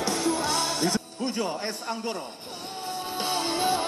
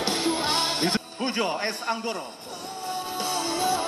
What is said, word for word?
Pujo S. Anggoro.